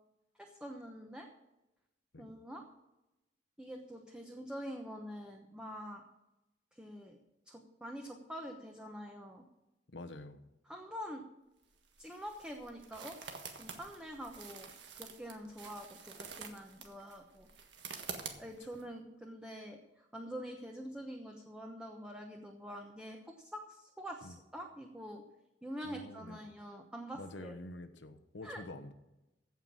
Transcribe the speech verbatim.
했었는데 뭔가 이게 또 대중적인 거는 막 그 접 많이 접하게 되잖아요. 맞아요. 한번 찍먹해 보니까 어? 괜찮네 하고 몇 개는 좋아하고 또 몇 개는 안 좋아하고. 아니, 저는 근데 완전히 대중적인 걸 좋아한다고 말하기도 뭐한 게 폭삭 속았수다? 이거 유명했잖아요. 안 봤어요? 맞아요, 유명했죠. 어, 저도 안 봐.